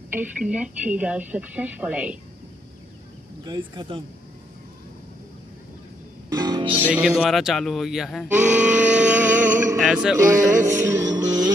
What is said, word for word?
is connected successfully. Guys खत्म, break के द्वारा चालू हो गया है। ऐसे उल्टा